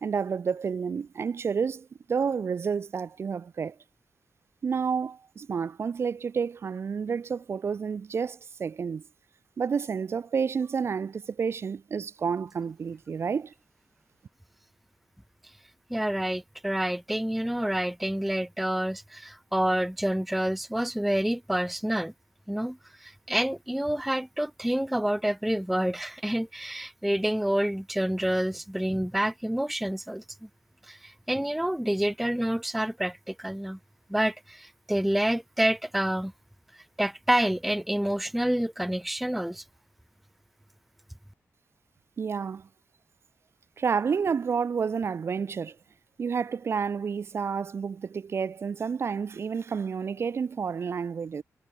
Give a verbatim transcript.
and develop the film and cherish the results that you have get. Now, smartphones let you take hundreds of photos in just seconds, but the sense of patience and anticipation is gone completely, right? Yeah, right. Writing, you know, writing letters or journals was very personal, you know, and you had to think about every word. And reading old journals bring back emotions also. And you know, digital notes are practical now, but they lack that uh, tactile and emotional connection also. Yeah. Traveling abroad was an adventure. You had to plan visas, book the tickets, and sometimes even communicate in foreign languages.